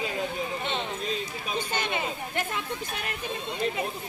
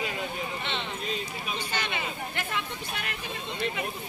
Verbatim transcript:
जैसा आपको पिसा रहे थे मेरे को